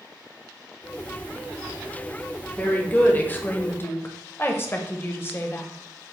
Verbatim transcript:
"Very good," exclaimed the Duke. "I expected you to say that.